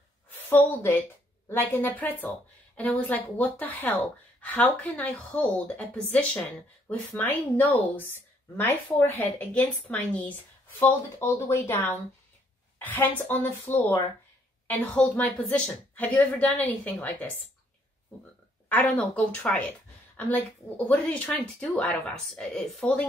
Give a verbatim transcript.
folded like in a pretzel. And I was like, what the hell? How can I hold a position with my nose, my forehead against my knees, folded all the way down, hands on the floor, and hold my position? Have you ever done anything like this? I don't know, go try it. I'm like, what are you trying to do out of us? Uh, folding